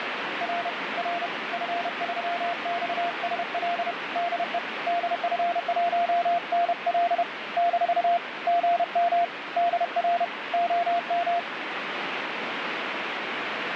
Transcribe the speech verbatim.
(no speech)